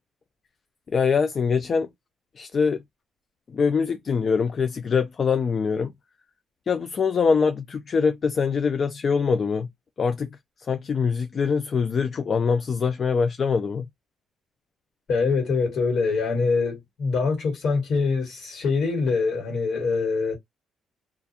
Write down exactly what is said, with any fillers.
Ya Yasin geçen işte böyle müzik dinliyorum. Klasik rap falan dinliyorum. Ya bu son zamanlarda Türkçe rapte sence de biraz şey olmadı mı? Artık sanki müziklerin sözleri çok anlamsızlaşmaya başlamadı mı? Ya evet evet öyle yani daha çok sanki şey değil de hani